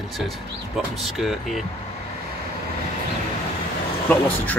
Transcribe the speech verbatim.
Entered bottom skirt here. Got lots of